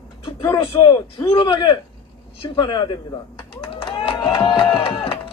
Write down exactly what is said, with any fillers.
투표로서 준엄하게 심판해야 됩니다.